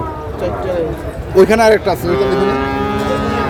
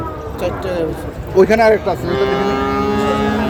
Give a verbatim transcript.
ওইখানে আরেকটা আছে, ওইটা দেখে